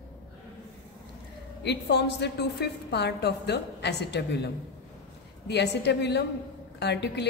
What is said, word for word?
It forms the two-fifth part of the acetabulum. The acetabulum articulates